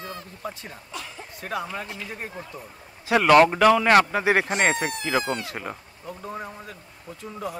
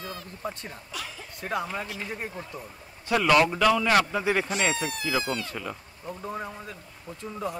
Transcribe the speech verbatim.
কিছু পাচ্ছি না, সেটা আমাকে নিজেকেই করতে হবে। আচ্ছা, লকডাউনে আপনাদের এখানে এফেক্ট কীরকম ছিল? লকডাউনে আমাদের প্রচণ্ড